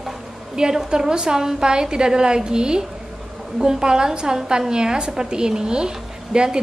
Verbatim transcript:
Diaduk terus sampai tidak ada lagi gumpalan santannya seperti ini dan tidak